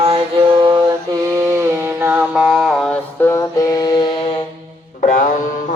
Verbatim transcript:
ज्योति नमोस्तुते ब्रह्म